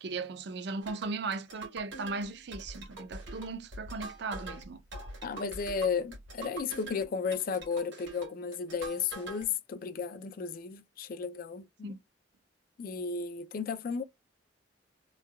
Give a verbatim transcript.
queria consumir, já não consumi mais porque tá mais difícil. Porque tá tudo muito super conectado mesmo. Ah, mas é... era isso que eu queria conversar agora, pegar algumas ideias suas. Muito obrigada, inclusive. Achei legal. Sim. E tentar formular